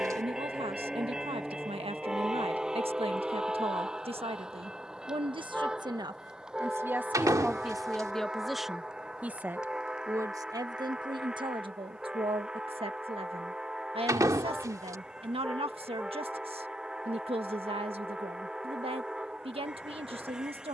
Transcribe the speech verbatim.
in the old house and deprived of my afternoon ride, exclaimed Capitola decidedly. One district's enough, and Sviazzi is obviously of the opposition, he said, words evidently intelligible to all except Levin. I am an assassin then, and not an officer of justice. And he closed his eyes with a groan. The man began to be interested in his story.